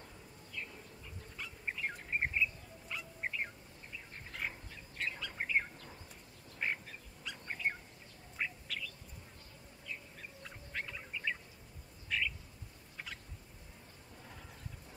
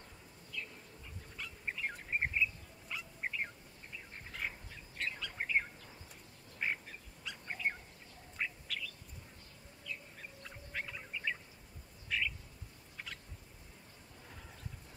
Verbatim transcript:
(no speech)